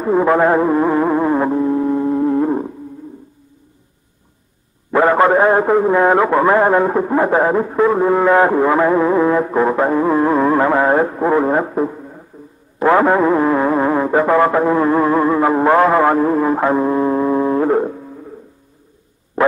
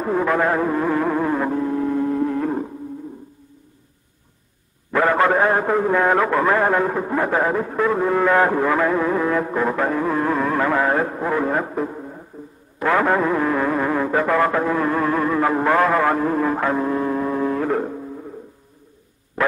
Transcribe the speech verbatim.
في ضلال مبين. ولقد آتينا لقمان الحكمة أن اشكر لله ومن يشكر فإنما يشكر لنفسه ومن كفر فإن الله غني حميد.